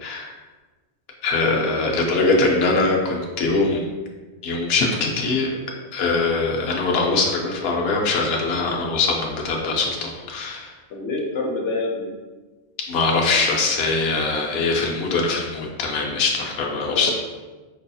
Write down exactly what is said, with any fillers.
آآ لدرجة إن أنا كنت يوم يوم شبكتي آآ أنا والعروسة راكبين في العربية ومشغّل لها أنا وصاحبك بتاعة بهاء سلطان. طب ليه الكرب ده يا ابني؟ ما أعرفش بس هي هي في الmood وأنا في الmood تمام قشطة إحنا بنرقص.